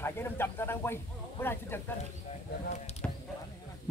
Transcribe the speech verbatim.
Hải Giang năm trăm ta đang quay. Bữa nay xin chào kênh.